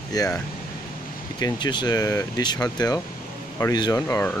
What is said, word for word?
Yeah, you can choose uh, this hotel, Horizon or